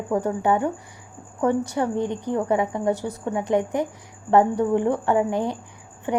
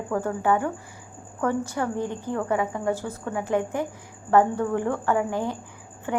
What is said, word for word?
పోతుంటారు. కొంచెం వీరికి ఒక రకంగా చూసుకున్నట్లయితే బంధువులు అలానే